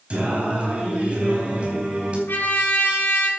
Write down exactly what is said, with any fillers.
Galileo.